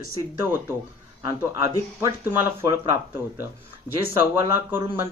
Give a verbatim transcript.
सिद्ध होतो आणि तो अधिक पट तुम्हाला फळ प्राप्त होतं. जे सव्वा लाख करून